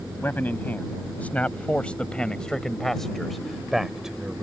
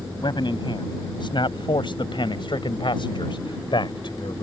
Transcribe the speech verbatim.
weapon in hand, Snap forced the panic-stricken passengers back to their